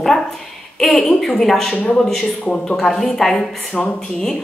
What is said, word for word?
sopra, e in più vi lascio il mio codice sconto Carlita Y T